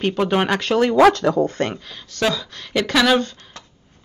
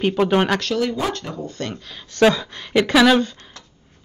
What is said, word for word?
people don't actually watch the whole thing. So it kind of